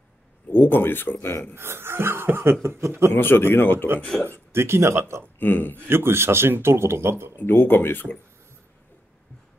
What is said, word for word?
狼ですからね。話はできなかったかもしれない。できなかったの？うん。よく写真撮ることになったの？で、狼ですから。